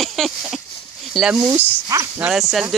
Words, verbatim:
La mousse dans la salle de